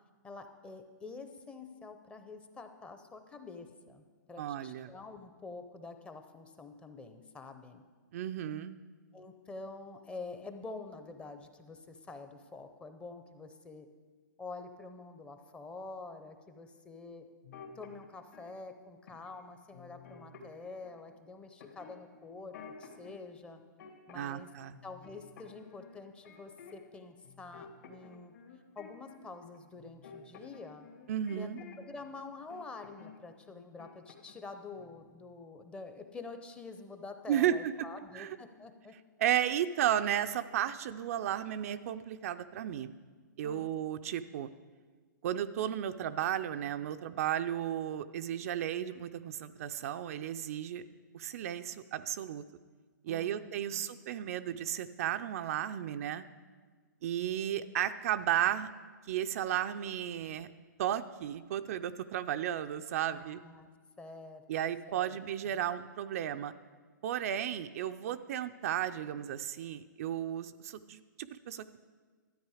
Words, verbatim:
ela é essencial pra restartar a sua cabeça, pra te Olha. tirar um pouco daquela função também, sabe. Uhum. Então, é é bom na verdade que você saia do foco, é bom que você olhe para o mundo lá fora, que você tome um café com calma, sem olhar para uma tela, que dê uma esticada no corpo, que seja, Ah, mas tá. talvez seja importante você pensar em algumas pausas durante o dia, e até Uhum. programar um alarme pra te lembrar, pra te tirar do do da hipnotismo da tela, sabe. É, então, né, essa parte do alarme é meio complicada pra mim. Hum. Eu, tipo, quando eu tô no meu trabalho, né, o meu trabalho exige além de muita concentração, ele exige o silêncio absoluto. E aí eu tenho Uhum. super medo de setar um alarme, né, e acabar que esse alarme toque enquanto eu ainda tô trabalhando, sabe. Ah, E certo, aí pode me certo. gerar um problema. Porém, eu vou tentar, digamos assim, eu sou sou o tipo de pessoa que